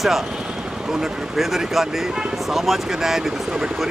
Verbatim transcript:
ఉన్నటువంటి పేదరికాన్ని సామాజిక న్యాయాన్ని దృష్టిలో పెట్టుకొని